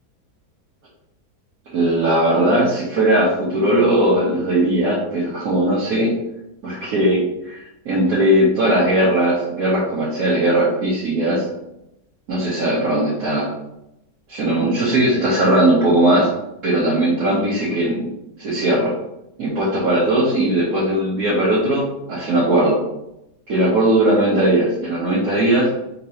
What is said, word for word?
La verdad, si fuera futurólogo, lo diría, pero como no sé, porque entre todas las guerras, guerras comerciales, guerras físicas, no se sabe para dónde está. Yo, no- yo sé que se está cerrando un poco más, pero también Trump dice que se cierra. Impuestos para todos y después de un día para el otro hace un acuerdo. Que el acuerdo dura noventa días. En los noventa días